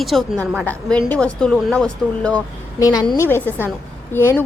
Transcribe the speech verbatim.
Reach అవుతుంది అనమాట. వెండి వస్తువులు ఉన్న వస్తువుల్లో నేను అన్నీ వేసేసాను. ఏనుగు